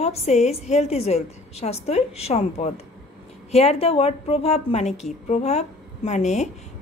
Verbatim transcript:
Proverb says health is wealth. স্বাস্থ্যই সম্পদ. Here the word proverb মানে কি? Proverb মানে